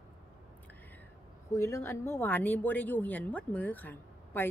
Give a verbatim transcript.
คุยเรื่องอันเมื่อวานนี้บ่ได้อยู่เฮียนหมดมื้อค่ะไป